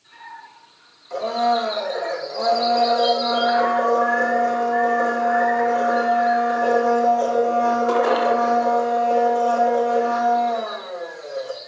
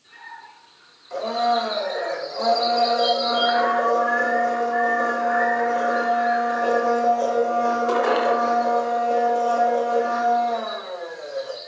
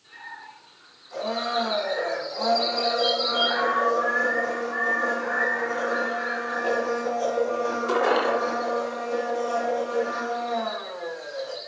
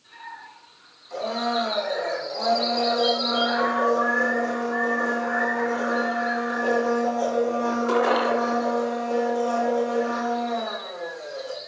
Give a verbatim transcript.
(no speech)